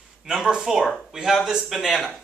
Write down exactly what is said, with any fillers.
Number four, we have this banana.